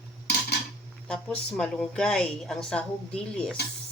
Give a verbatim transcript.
Tapos malunggay, ang sahog dilis.